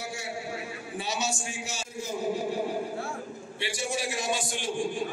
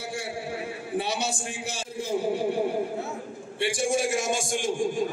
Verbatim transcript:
నామ స్వీకారం పెంచగూడ గ్రామస్తులు